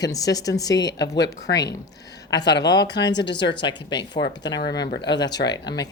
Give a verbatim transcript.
consistency of whipped cream. I thought of all kinds of desserts I could make for it, but then I remembered, oh, that's right, I'm making